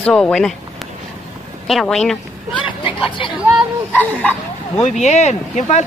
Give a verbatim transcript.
Estuvo buena. Pero bueno. Muy bien. ¿Quién falta?